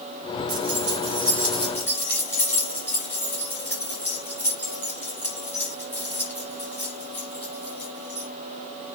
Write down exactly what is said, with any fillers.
(no speech)